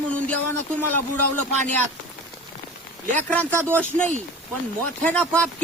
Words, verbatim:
म्हणून देवानं तुम्हाला बुडावलं पाण्यात. लेकरांचा दोष नाही, पण मोठ्यानं पाप